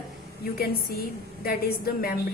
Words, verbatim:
you can see that is the membrane.